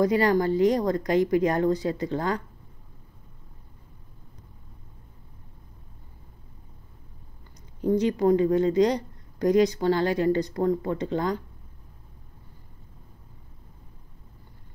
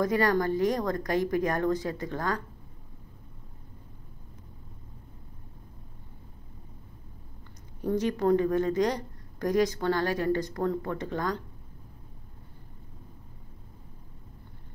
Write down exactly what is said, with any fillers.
புதினா மல்லி ஒரு கைப்பிடி அளவு சேர்த்துக்கலாம். இஞ்சி பூண்டு விழுது பெரிய ஸ்பூனால் ரெண்டு ஸ்பூன் போட்டுக்கலாம்.